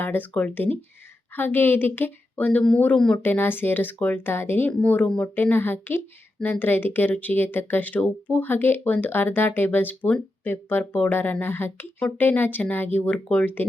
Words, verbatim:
ಆಡಿಸ್ಕೊಳ್ತೀನಿ. ಹಾಗೆ ಇದಕ್ಕೆ ಒಂದು ಮೂರು ಮೊಟ್ಟೆನ ಸೇರಿಸ್ಕೊಳ್ತಾ ಇದ್ದೀನಿ. ಮೂರು ಮೊಟ್ಟೆನ ಹಾಕಿ ನಂತರ ಇದಕ್ಕೆ ರುಚಿಗೆ ತಕ್ಕಷ್ಟು ಉಪ್ಪು ಹಾಗೆ ಒಂದು ಅರ್ಧ ಟೇಬಲ್ ಸ್ಪೂನ್ ಪೆಪ್ಪರ್ ಪೌಡರನ್ನು ಹಾಕಿ ಮೊಟ್ಟೆನ ಚೆನ್ನಾಗಿ ಹುರ್ಕೊಳ್ತೀನಿ.